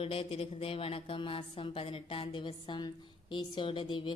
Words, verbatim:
തിരുഹൃദയ വണക്കം മാസം പതിനെട്ടാം ദിവസം ഈശോയുടെ ദിവ്യ